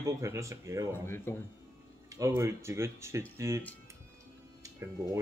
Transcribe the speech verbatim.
煲劇想食嘢喎，我會自己切啲蘋果。